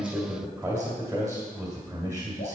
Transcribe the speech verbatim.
He said that the price of the dress was the permission to